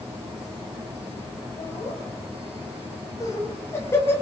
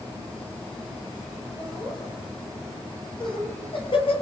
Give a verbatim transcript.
(no speech)